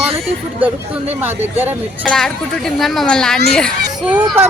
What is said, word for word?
Quality food దొరుకుతుంది మా దగ్గర. మీరు ఆడుకుంటుంటే కానీ మమ్మల్ని ఆడి సూపర్